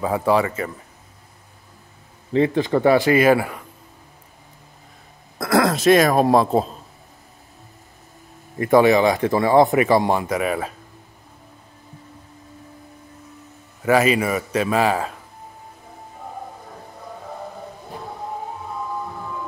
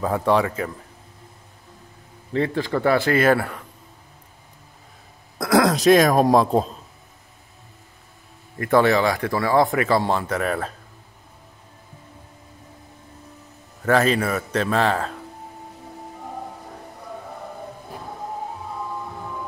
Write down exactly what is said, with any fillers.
vähän tarkemmin. Liittyisikö tää siihen, siihen hommaan, kun Italia lähti tuonne Afrikan mantereelle rähinööttemään?